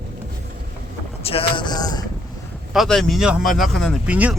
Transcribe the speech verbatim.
자가 바다에 미녀 한 마리 낳고 났네. 비녀,